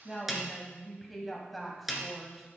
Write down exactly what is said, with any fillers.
Nowadays, you paid up back scores.